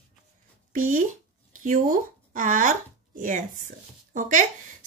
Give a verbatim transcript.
P Q R S. Okay.